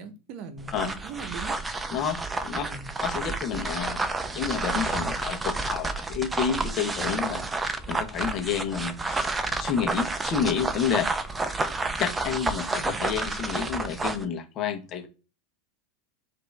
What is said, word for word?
Tức là à. nó nó nó sẽ giúp cho mình giống như bệnh mình phải phục hồi ý chí, cái tư tưởng, là mình có khoảng thời gian mình suy nghĩ suy nghĩ vấn đề, chắc ăn mình phải có thời gian suy nghĩ vấn đề khi mình lạc quan. Tại vì